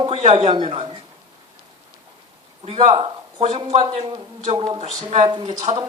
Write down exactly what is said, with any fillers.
그 이야기하면은 우리가 고정관념적으로 늘 생각했던 게 자동